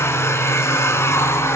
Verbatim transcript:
(no speech)